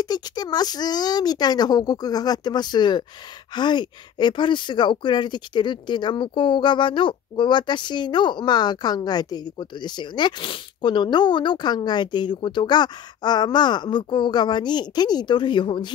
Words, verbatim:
てきてますみたいな報告が上がってます。はい。えー、パルスが送られてきてるっていうのは向こう側の私の、まあ、考えていることですよね。この脳の考えていることが、あまあ、向こう側に手に取るように